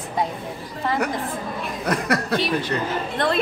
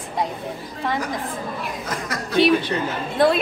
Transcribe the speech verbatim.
Title, fantasy. Kim, no,